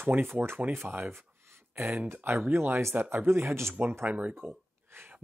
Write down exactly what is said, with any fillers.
twenty-four, twenty-five, and I realized that I really had just one primary goal.